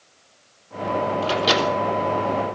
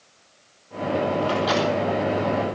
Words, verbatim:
(no speech)